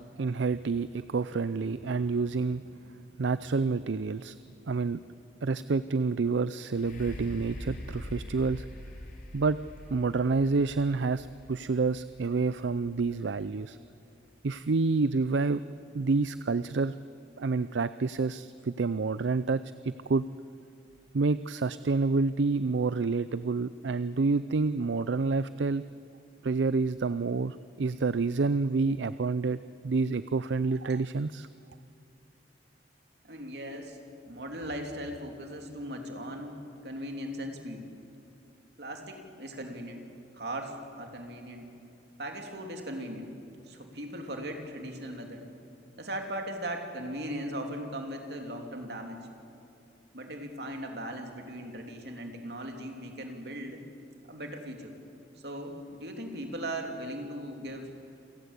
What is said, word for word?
in Haiti eco-friendly and using natural materials. I mean, respecting rivers, celebrating nature through festivals. But modernization has pushed us away from these values. If we revive these cultural, I mean, practices with a modern touch, it could make sustainability more relatable. And do you think modern lifestyle pressure is the more is the reason we abandoned these eco-friendly traditions? I mean, yes, modern lifestyle focuses too much on convenience and speed. Plastic is convenient, cars are convenient, packaged food is convenient. So people forget traditional method. The sad part is that convenience often come with the long-term damage. But if we find a balance between tradition and technology, we can build a better future. So, do you think people are willing to give